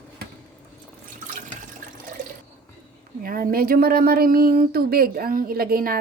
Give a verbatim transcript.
Yan, medyo maramaraming tubig ang ilagay natin.